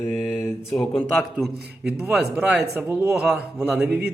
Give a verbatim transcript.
цього контакту відбувається, збирається волога, вона не вивітрюється.